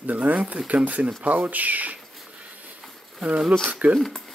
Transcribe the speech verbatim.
the length. It comes in a pouch. Uh, looks good.